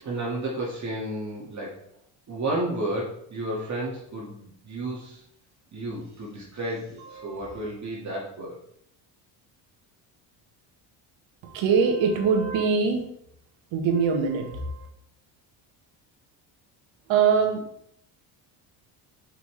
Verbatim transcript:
And another question, like one word your friends would use you to describe you. So what will be that word? Okay, it would be. Give me a minute. Um,